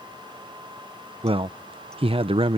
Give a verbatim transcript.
Well, he had the remedy.